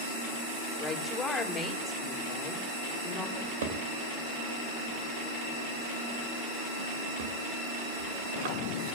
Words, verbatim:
Right you are, mate. Okay.